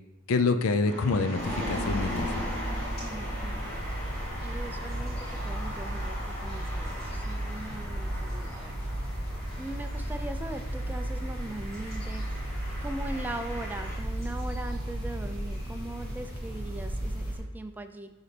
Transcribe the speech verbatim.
¿Qué es lo que hay de como de notificaciones y así? Y usualmente te caen mensajes de que comienzas. Sí, no, me gustaría saber tú qué haces normalmente, como en la hora, como una hora antes de dormir. ¿Cómo describirías ese, ese tiempo allí?